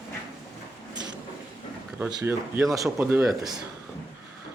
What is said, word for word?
Коротше, є, є на що подивитись.